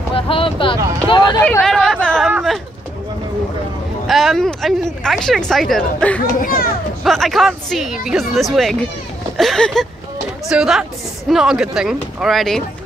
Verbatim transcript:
We're home back. Um, I'm actually excited, but I can't see because of this wig. So that's not a good thing already.